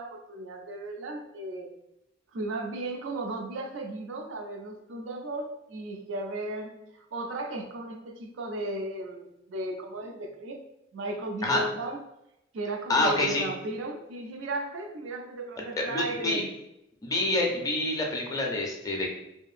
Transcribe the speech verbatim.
oportunidad de verlas. Eh, fui más bien como dos días seguidos a ver los Thunderbolts y fui a ver otra que es con este chico de, de ¿cómo es? De Creed, Michael B. Ah, Jordan, que era como ah, ok, de sí. vampiro. ¿Y si miraste? Si miraste de pronto está Vi, vi, en... vi, vi la película de este de